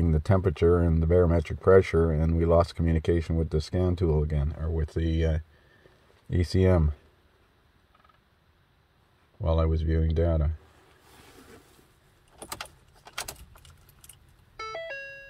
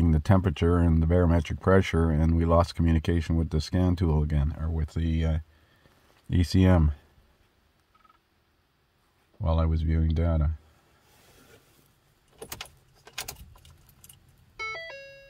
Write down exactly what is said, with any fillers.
the temperature and the barometric pressure, and we lost communication with the scan tool again, or with the uh, E C M while I was viewing data.